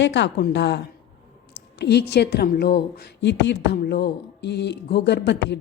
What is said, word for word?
కాకుండా ఈ క్షేత్రంలో ఈ తీర్థంలో ఈ గోగర్భ తీర్థం